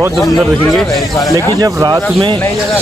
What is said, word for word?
बहुत सुंदर दिखेंगे। लेकिन जब रात में